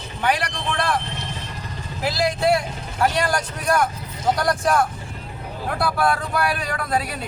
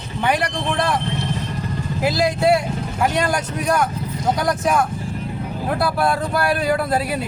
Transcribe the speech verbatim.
మహిళకు కూడా పెళ్ళి అయితే కళ్యాణ లక్ష్మిగా ఒక లక్ష నూట పదహారు రూపాయలు ఇవ్వడం జరిగింది.